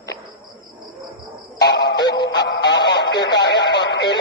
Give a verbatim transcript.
Oke, saya